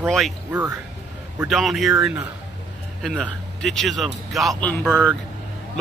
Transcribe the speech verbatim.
Right, we're we're down here in the in the ditches of Gotlandburg,